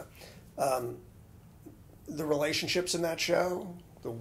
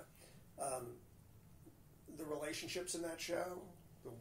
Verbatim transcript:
Um, the relationships in that show,